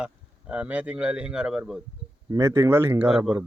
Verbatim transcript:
ಮೇ ತಿಂಗಳಲ್ಲಿ ಹಿಂಗಾರ ಬರ್ಬೋದು. ಮೇ ತಿಂಗಳಲ್ಲಿ ಹಿಂಗಾರ ಬರ್ಬೋದು.